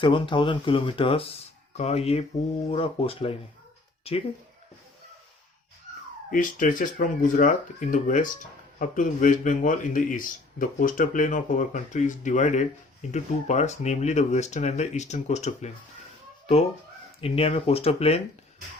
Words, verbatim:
Seven thousand kilometres का ये पूरा कोस्ट लाइन है, ठीक है। It stretches from Gujarat in the waste up to the West Bengal in the east. The coastal plain of our country is divided into two parts, namely the western and the eastern coastal plain. तो India में coastal plain